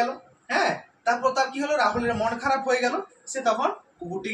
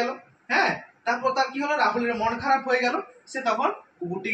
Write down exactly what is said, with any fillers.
গেল। হ্যাঁ, তারপর তার কি হলো, রাহুলের মন খারাপ হয়ে গেল, সে তখন কুকুরটি